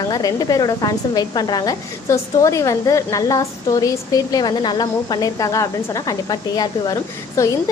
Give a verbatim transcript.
ரெண்டு பேரோட ஃபேன்ஸும் வெயிட் பண்ணுறாங்க. ஸோ ஸ்டோரி வந்து நல்லா ஸ்டோரி ஸ்க்ரீன் ப்ளே வந்து நல்லா மூவ் பண்ணியிருக்காங்க அப்படின்னு சொன்னால் கண்டிப்பாக டிஆர்பி வரும். ஸோ இந்த